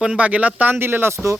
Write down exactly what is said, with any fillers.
आपण बागेला ताण दिलेला असतो